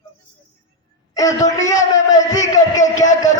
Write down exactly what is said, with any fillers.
इस दुनिया में मैं जी करके क्या करूं।